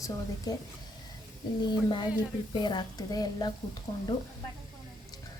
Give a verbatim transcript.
so ಅದಕ್ಕೆ ಇಲ್ಲಿ Maggi prepare ಆಗ್ತಿದೆ, ಎಲ್ಲ ಕೂತ್ಕೊಂಡು